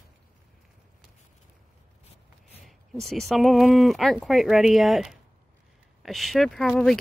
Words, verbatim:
You can see some of them aren't quite ready yet. I should probably